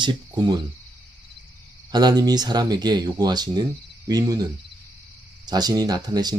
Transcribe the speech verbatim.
십구 문. 하나님이 사람에게 요구하시는 의무는 자신이 나타내신